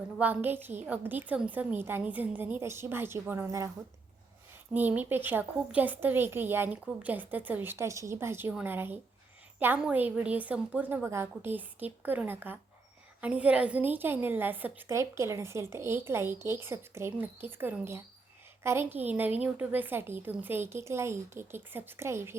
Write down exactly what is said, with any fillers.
वांग्याची अगदी चमचमीत आणि झणझणीत अशी भाजी बनवणार आहोत. नेहमीपेक्षा खूप जास्त वेगळी आणि खूप जास्त चविष्ट अशी ही भाजी होणार आहे. त्यामुळे व्हिडिओ संपूर्ण बघा, कुठे स्किप करू नका. आणि जर अजूनही चॅनलला सबस्क्राईब केलं नसेल तर एक लाईक एक सबस्क्राईब नक्कीच करून घ्या, कारण की नवीन यूट्यूबरसाठी तुमचे एक एक लाईक एक एक सबस्क्राईब